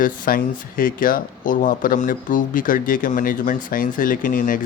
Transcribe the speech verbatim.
science है क्या, और वहाँ पर हमने प्रूव भी कर दिया कि मैनेजमेंट साइंस है, लेकिन इन